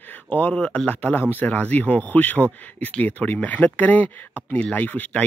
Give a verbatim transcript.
और अल्लाह ताला हमसे राज़ी हों, खुश हों, इसलिए थोड़ी मेहनत करें, अपनी लाइफ स्टाइल